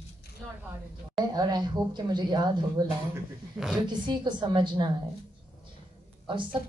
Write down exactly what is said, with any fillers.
और I hope कि मुझे याद हो वो लाइन जो किसी को समझ ना आए और सब